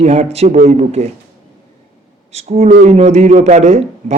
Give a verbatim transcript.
হাঁটছে বই বুকে। স্কুল ওই নদীর ওপারে।